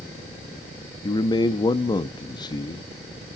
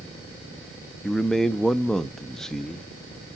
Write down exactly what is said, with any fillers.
He remained one month in sea.